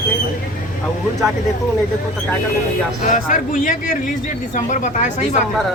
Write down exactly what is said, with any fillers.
अब उहुन जाके देखो नहीं देखो तो क्या करोगे भैया। सर गुइया के रिलीज डेट दिसंबर बताए, सही बात है।